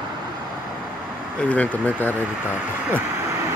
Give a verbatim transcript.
Evidentemente ha ereditato.